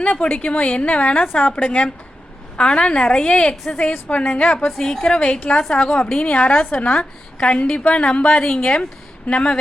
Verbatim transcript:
என்ன பிடிக்குமோ என்ன வேணால் சாப்பிடுங்க, ஆனால் நிறைய எக்ஸசைஸ் பண்ணுங்கள், அப்போ சீக்கிரம் வெயிட் லாஸ் ஆகும் அப்படின்னு யாராவது சொன்னால் கண்டிப்பாக நம்பாதீங்க. நம்ம